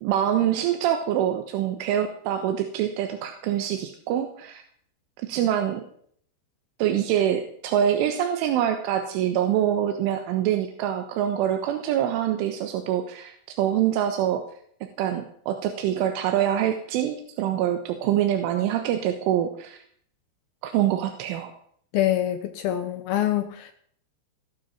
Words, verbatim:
마음 심적으로 좀 괴롭다고 느낄 때도 가끔씩 있고, 그치만 또 이게 저의 일상생활까지 넘어오면 안 되니까 그런 거를 컨트롤하는 데 있어서도 저 혼자서 약간 어떻게 이걸 다뤄야 할지 그런 걸 또 고민을 많이 하게 되고 그런 것 같아요. 네 그쵸. 아유